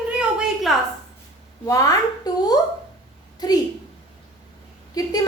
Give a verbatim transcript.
Entry हो गई class one two three. कितनी